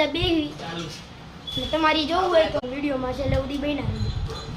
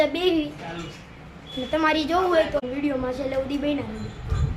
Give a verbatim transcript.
બેહી તમારી જોવું હોય તો વિડીયોમાં છેલ્લે સુધી બન્યા રહેજો.